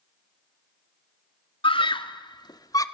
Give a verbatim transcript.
(no speech)